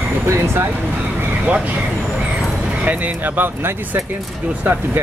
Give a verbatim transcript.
You put it inside, watch, and in about ninety seconds, you'll start to get